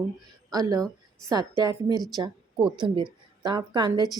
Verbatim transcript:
आलं, सात ते आठ मिरच्या, कोथिंबीर. तर कांद्याची